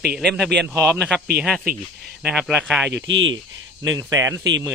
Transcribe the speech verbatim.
ติเล่มทะเบียนพร้อมนะครับปีห้าสี่นะครับราคาอยู่ที่ หนึ่งแสนสี่หมื่น